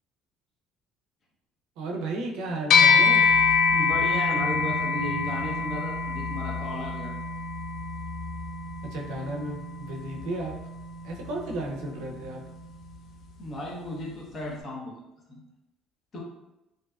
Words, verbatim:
और भाई क्या हाल चाल है? बढ़िया है भाई। बस अभी यही गाने सुन रहा था तभी तुम्हारा कॉल आ गया। अच्छा, गाना में बिजी थे आप? ऐसे कौन से गाने सुन रहे थे आप? भाई मुझे तो सैड सॉन्ग बहुत पसंद है। तो